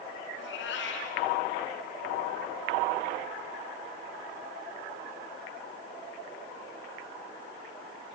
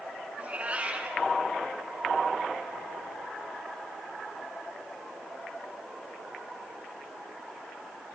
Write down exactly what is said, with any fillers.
(no speech)